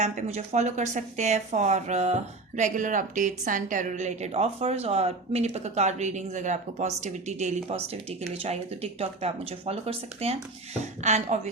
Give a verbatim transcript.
यहाँ पे मुझे फॉलो कर सकते हैं for regular updates and tarot related offers. और मिनी पिक कार्ड रीडिंग्स अगर आपको पॉजिटिविटी, डेली पॉजिटिविटी के लिए चाहिए तो टिकटॉक पे आप मुझे फॉलो कर सकते हैं। एंड